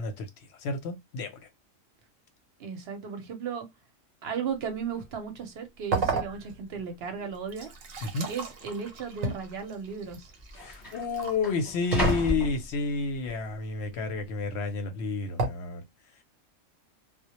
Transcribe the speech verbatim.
nuestro estilo, ¿cierto? Démosle. Exacto, por ejemplo, algo que a mí me gusta mucho hacer, que yo sé que a mucha gente le carga, lo odia, uh-huh. es el hecho de rayar los libros. Uy, sí, sí, a mí me carga que me rayen los libros.